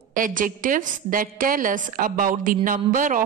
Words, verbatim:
adjectives that tell us about the number of